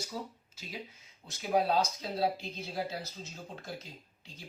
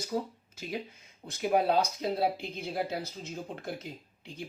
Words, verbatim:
इसको, ठीक है। उसके बाद लास्ट के अंदर आप टी की जगह टेंस टू जीरो पुट करके टी की